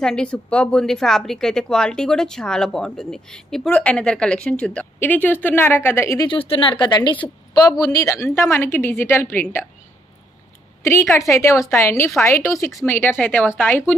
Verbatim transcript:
అండి సూపర్బ్ ఉంది ఫ్యాబ్రిక్ అయితే క్వాలిటీ కూడా చాలా బాగుంటుంది ఇప్పుడు అనదర్ కలెక్షన్ చూద్దాం ఇది చూస్తున్నారా కదా ఇది చూస్తున్నారు కదండి సూపర్బ్ ఉంది ఇదంతా మనకి డిజిటల్ ప్రింట్ త్రీ కట్స్ అయితే వస్తాయండి ఫైవ్ టు సిక్స్ మీటర్స్ అయితే వస్తాయి